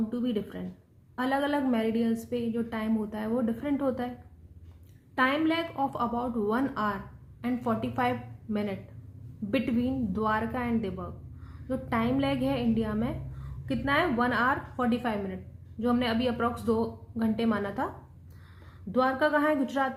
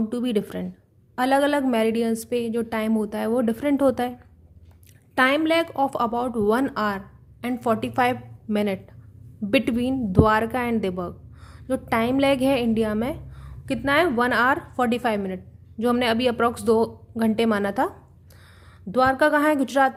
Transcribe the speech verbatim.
To be different. अलग अलग meridians पे जो टाइम होता है वो डिफरेंट होता है। Time lag of about one hour and forty five minute between Dwarka and Dibang. जो टाइम लैग है इंडिया में कितना है, one hour forty five minute, जो हमने अभी अप्रॉक्स दो घंटे माना था। द्वारका कहाँ है, गुजरात